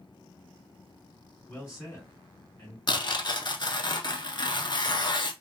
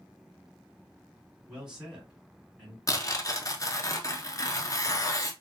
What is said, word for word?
Well said. And